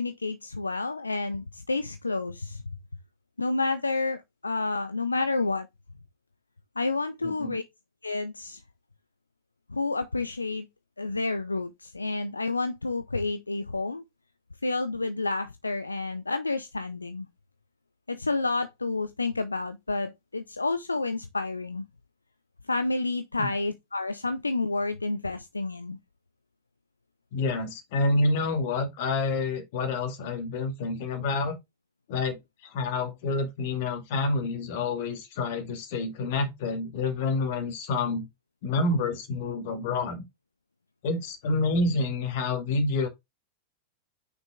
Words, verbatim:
communicates well and stays close, no matter uh, no matter what. I want to Mm-hmm. raise kids who appreciate their roots, and I want to create a home filled with laughter and understanding. It's a lot to think about, but it's also inspiring. Family ties are something worth investing in. Yes, and you know what I what else I've been thinking about? Like how Filipino families always try to stay connected even when some members move abroad. It's amazing how video